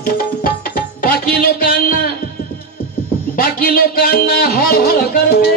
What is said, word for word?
बाकी लोकांना बाकी लोकांना हळहळ करते.